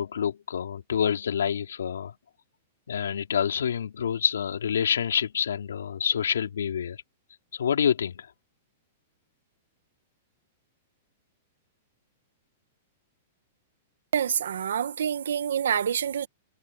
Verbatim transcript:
outlook uh, towards the life, uh, and it also improves uh, relationships and uh, social behavior. So what do you think? Yes, I'm thinking in addition to